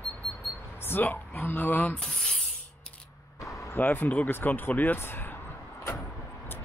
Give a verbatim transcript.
So, wunderbar. Reifendruck ist kontrolliert.